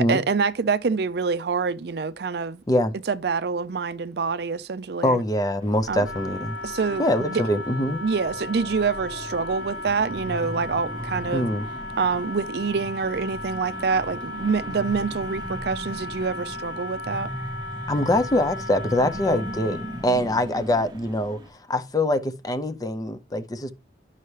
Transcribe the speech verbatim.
Mhm. and, and that could that can be really hard, you know, kind of Yeah. it's a battle of mind and body Oh, essentially. yeah, most Um, definitely. so Yeah, di literally, mhm. yeah, so did you ever struggle with that, you know, like all kind of Mm. um, with eating or anything like that, like me the mental repercussions, did you ever struggle with that? I'm glad you asked that because actually I did. And I I got, you know, I feel like if anything, like this is